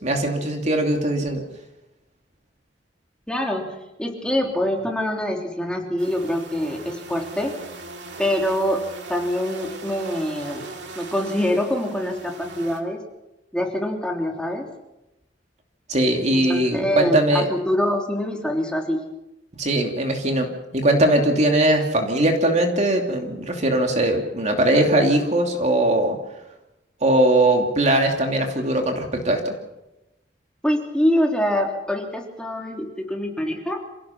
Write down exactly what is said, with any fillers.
Me hace mucho sentido lo que tú estás diciendo. Claro, es que poder tomar una decisión así yo creo que es fuerte, pero también me, me considero como con las capacidades de hacer un cambio, ¿sabes? Sí, y Entonces, a cuéntame, futuro sí me visualizo así. sí, me imagino. Y cuéntame, ¿tú tienes familia actualmente? Me refiero, no sé, una pareja, hijos o, o planes también a futuro con respecto a esto. Pues sí, o sea, ahorita estoy, estoy con mi pareja